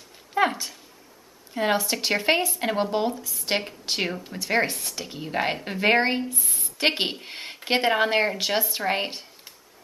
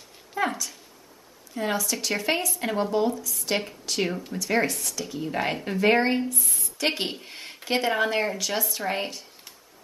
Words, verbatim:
that. And then it'll stick to your face and it will both stick to, it's very sticky, you guys, very sticky. Get that on there just right.